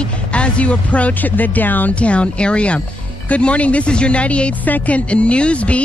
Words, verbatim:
as you approach the downtown area. Good morning. This is your ninety-eight second News Beat.